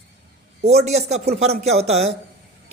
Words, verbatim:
O D S का full form क्या होता है?